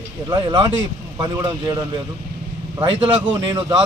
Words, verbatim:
ఎలా ఎలాంటి పని కూడా చేయడం లేదు. రైతులకు నేను